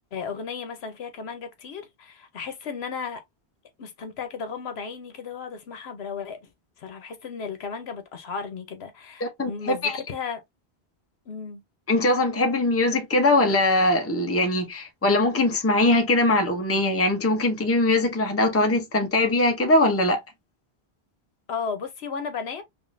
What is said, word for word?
آه، اغنيه مثلا فيها كمانجا كتير، احس ان انا مستمتعه كده، اغمض عيني كده واقعد اسمعها برواق. بصراحه بحس ان الكمانجا بتقشعرني كده، أصلا بتحبي مزيكتها. مم. انت اصلا بتحبي الميوزك كده ولا يعني، ولا ممكن تسمعيها كده مع الاغنيه؟ يعني انت ممكن تجيبي ميوزك لوحدها وتقعدي تستمتعي بيها كده ولا لا؟ اه بصي، وانا بنام